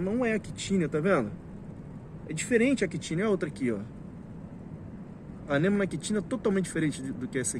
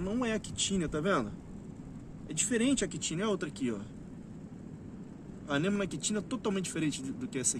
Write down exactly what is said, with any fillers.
Não é a quitina, tá vendo? É diferente a quitina, é a outra aqui, ó. A anemona quitina é totalmente diferente do que essa aqui.